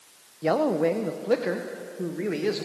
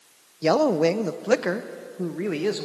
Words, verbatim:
Yellow Wing the Flicker, who really is